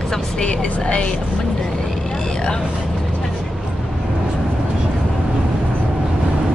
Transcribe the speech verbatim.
Because obviously it is a Monday.